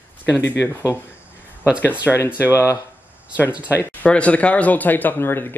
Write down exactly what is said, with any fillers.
It's gonna be beautiful. Let's get straight into uh, straight into tape. Right, so the car is all taped up and ready to go.